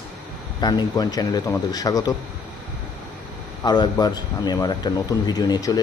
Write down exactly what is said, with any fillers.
Turning point চ্যানেলে তোমাদের স্বাগত। আরও একবার আমি আমার একটা নতুন ভিডিও নিয়ে চলে